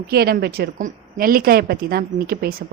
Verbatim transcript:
முக்கிய இடம் பெற்றிருக்கும் நெல்லிக்காயை பற்றி தான் இன்றைக்கி பேச